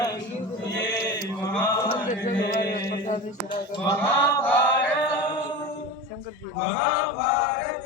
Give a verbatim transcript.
Mahabharat Mahabharat